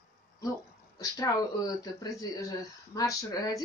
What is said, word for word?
Ну, Штрау, это, марш